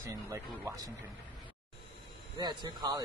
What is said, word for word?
in Lakewood, Washington. Yeah, two college.